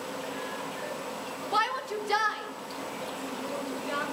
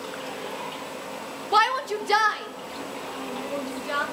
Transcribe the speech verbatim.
Why won't you die? Why won't you die?